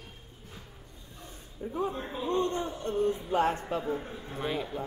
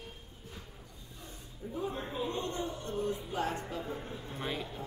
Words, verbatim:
We're going through the last bubble. Right.